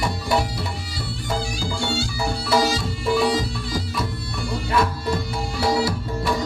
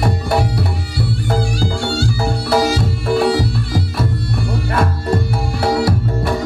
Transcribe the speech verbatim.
(no speech)